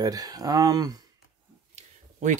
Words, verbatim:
Good. Um, wait.